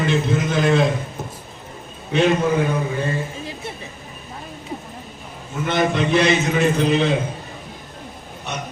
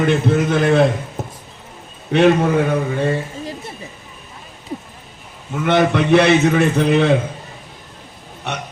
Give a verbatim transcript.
பெருந்தலைவர் வேல்முருகன் அவர்களே, முன்னாள் பஞ்சாயத்தினுடைய தலைவர்